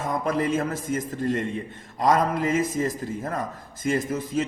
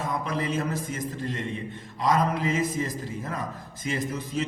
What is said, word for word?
यहाँ पर ले लिया हमने सी एच थ्री ले लिए, आर हमने ले लिया सी एच थ्री है ना, सी एच थ्री सी